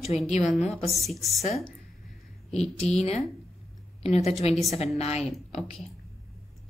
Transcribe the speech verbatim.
Twenty വന്നു. അപ്പോൾ six, eighteen, ഇന്നത്തെ ട്വൻറ്റി സെവൻ, നയൻ. ഓക്കെ,